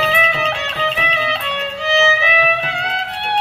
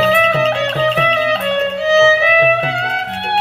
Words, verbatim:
(no speech)